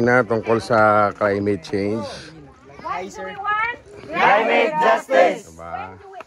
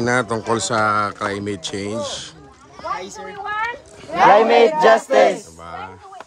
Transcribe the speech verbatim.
Na tungkol sa climate change. Climate justice. Diba?